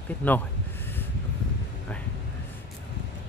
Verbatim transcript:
kết nối.